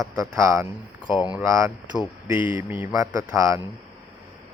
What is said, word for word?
มาตรฐานของร้านถูกดีมีมาตรฐาน